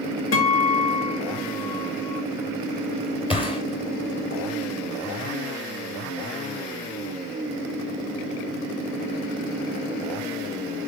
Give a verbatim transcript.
(no speech)